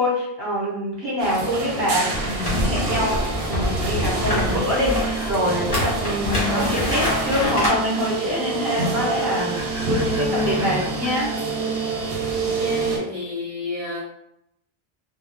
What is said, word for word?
Thôi, ờ, khi nào tôi với bà hẹn nhau đi cà phê một bữa đi rồi chúng ta nói chuyện tiếp, chứ còn hôm nay hơi trễ nên thế có lẽ là tôi xin phép tạm biệt bà nha.